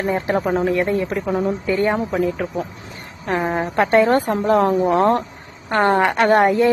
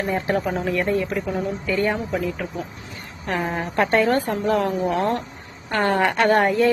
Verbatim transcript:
நேரத்தில் பண்ணணும், எதை எப்படி பண்ணணும்னு தெரியாமல் பண்ணிகிட்ருப்போம். பத்தாயிரரூவா சம்பளம் வாங்குவோம், அது ஐயாயிரம்